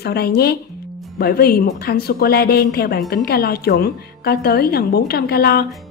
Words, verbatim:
sau đây nhé. Bởi vì một thanh sô-cô-la đen theo bảng tính calo chuẩn có tới gần bốn trăm calo,